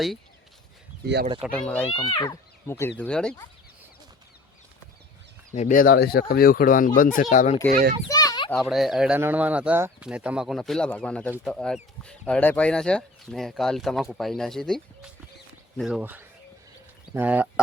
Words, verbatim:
એ આપણે કટરમાં આવી કમ્પ્લીટ મૂકી દીધું રેડી ને બે દાડે છે કવી ઉખડવાનું બંધ છે કારણ કે આપણે અરડા નણવાના હતા ને તમાકુના પીલા ભાગવાના હતા અરડા પાઈના છે ને કાલ તમાકુ પાઈ નાખી હતી ને જો